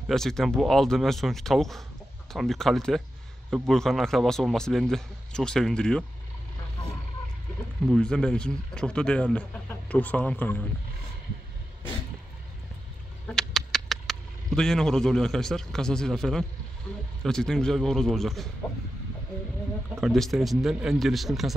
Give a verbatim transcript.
Gerçekten bu aldığım en sonki tavuk tam bir kalite. Ve Burkan'ın akrabası olması beni de çok sevindiriyor. Bu yüzden benim için çok da değerli. Çok sağlam kan yani. Bu da yeni horoz oluyor arkadaşlar. Kasasıyla falan. Gerçekten güzel bir horoz olacak. Kardeşlerin içinden en gelişkin kasa.